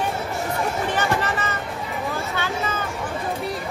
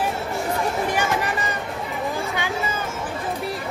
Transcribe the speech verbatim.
इसको पुड़िया बनाना और छानना और जो भी